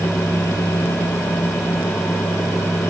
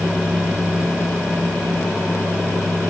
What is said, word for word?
(no speech)